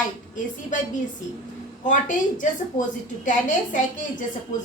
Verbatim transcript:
A C by B C. Cot A is just opposite to tan A, sec A is just opposite